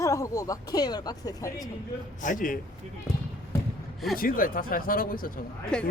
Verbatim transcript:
하고 막 게임을 빡세게 하죠. 아니지. 우리 지금까지 다 살살하고 있었잖아.